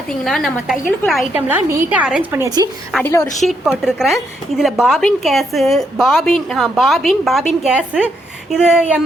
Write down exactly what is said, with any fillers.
பார்த்தீங்கன்னா நம்ம தையலுக்குள்ள ஐட்டம்லாம் நீட்டாக அரேஞ்ச் பண்ணியாச்சு. அடியில் ஒரு ஷீட் போட்டிருக்கிறேன். இதில் bobbin case bobbin bobbin bobbin case இது